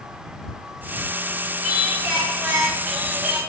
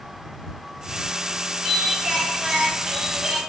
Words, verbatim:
(no speech)